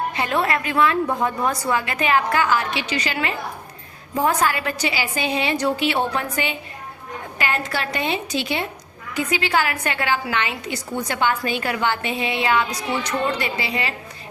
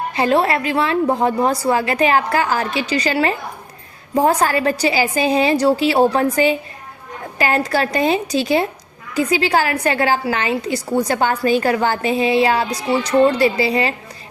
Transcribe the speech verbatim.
Hello everyone, बहुत बहुत स्वागत है आपका आर के ट्यूशन में। बहुत सारे बच्चे ऐसे हैं जो कि ओपन से टेंथ करते हैं, ठीक है। किसी भी कारण से अगर आप नाइन्थ स्कूल से पास नहीं करवाते हैं या आप स्कूल छोड़ देते हैं